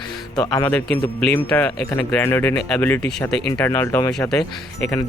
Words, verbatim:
তো আমাদের কিন্তু ব্লিমটা এখানে গ্র্যানেডিং অ্যাবিলিটির সাথে ইন্টারনাল ডমের সাথে এখানে